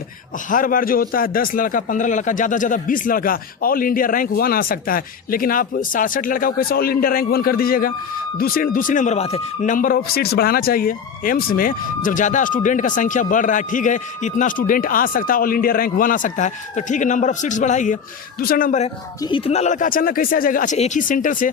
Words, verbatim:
हर बार जो होता है दस लड़का पंद्रह लड़का ज़्यादा ज़्यादा बीस लड़का ऑल इंडिया रैंक वन आ सकता है, लेकिन आप सड़सठ लड़का को कैसे ऑल इंडिया रैंक वन कर दीजिएगा। दूसरी दूसरी नंबर बात है नंबर ऑफ सीट्स बढ़ाना चाहिए। एम्स में जब ज़्यादा स्टूडेंट का संख्या बढ़ रहा है, ठीक है इतना स्टूडेंट आ सकता है, ऑल इंडिया रैंक वन आ सकता है, तो ठीक है नंबर ऑफ सीट्स बढ़ाइए। दूसरा नंबर है कि इतना लड़का अचानक कैसे आ जाएगा। अच्छा एक ही सेंटर से